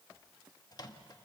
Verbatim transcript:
(no speech)